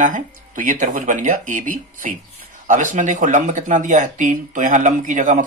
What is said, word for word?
है तो ये त्रिभुज बन गया ए बी सी। अब इसमें देखो लंब कितना दिया है तीन, तो यहाँ लंब की जगह